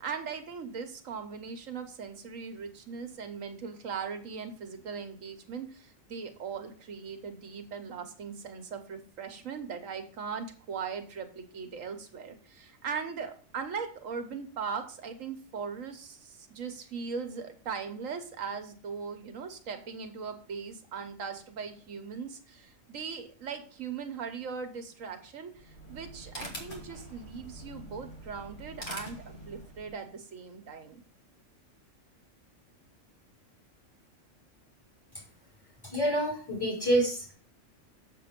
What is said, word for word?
And I think this combination of sensory richness and mental clarity and physical engagement, they all create a deep and lasting sense of refreshment that I can't quite replicate elsewhere. And unlike urban parks, I think forests just feels timeless, as though, you know, stepping into a place untouched by humans. They like human hurry or distraction, which I think just leaves you both grounded and uplifted at the same time. You know, beaches